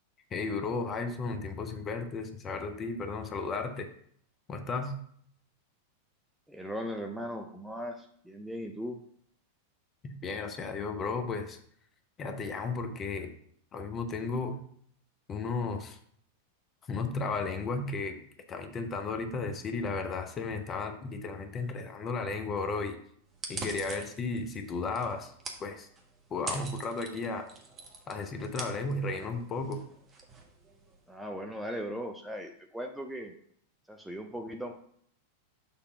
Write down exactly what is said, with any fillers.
Hey, bro, Jason, tiempo sin verte, sin saber de ti, perdón, saludarte. ¿Cómo estás? Eh, Ronald, hermano, ¿cómo vas? Bien, bien, ¿y tú? Bien, gracias a Dios, bro. Pues ya te llamo porque ahora mismo tengo unos, unos trabalenguas que estaba intentando ahorita decir y la verdad se me estaba literalmente enredando la lengua, bro. Y, y quería ver si, si tú dabas. Pues jugábamos un rato aquí a, a decir el trabalengua y reírnos un poco. Ah, bueno, dale, bro. O sea, yo te cuento que, o sea, soy un poquito